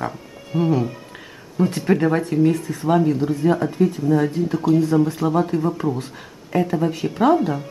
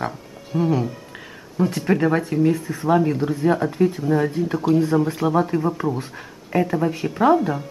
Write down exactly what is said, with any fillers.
Ну, теперь давайте вместе с вами, друзья, ответим на один такой незамысловатый вопрос. Это вообще правда?